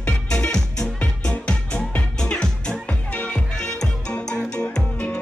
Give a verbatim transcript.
(no speech)